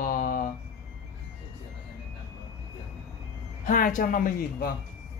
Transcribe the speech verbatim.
uh, hai trăm năm mươi nghìn. Vâng,